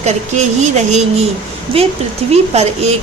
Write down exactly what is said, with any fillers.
करके ही रहेंगी। वे पृथ्वी पर एक